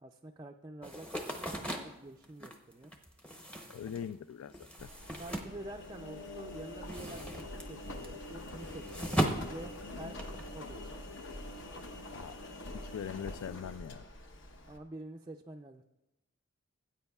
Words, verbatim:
Aslında karakterin radyasyon değişimi gösteriyor. Öyleyimdir biraz zaten. Takip ederken ortada yanında bir yerlerden bir şey seçiyor. Bunu seçiyor. Ve her olur. Hiç vereni de sevmem ya. Ama birini seçmen lazım.